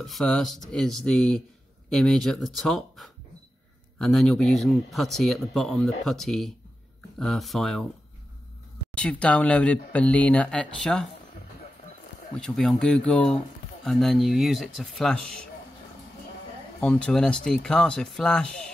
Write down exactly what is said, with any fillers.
First is the image at the top, and then you'll be using PuTTY at the bottom, the PuTTY uh, file. Once you've downloaded Bellina Etcher, which will be on Google, and then you use it to flash onto an S D card, so flash,